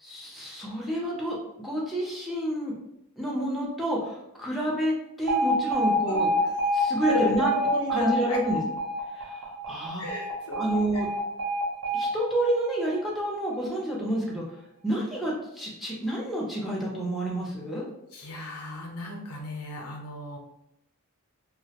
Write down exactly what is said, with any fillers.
それはどご自身のものと比べて、もちろんこう優れてるなと感じられるんですか？ああ、あの、一通りのね、やり方はもうご存知だと思うんですけど、何がちち何の違いだと思われます？いや、なんかね、あの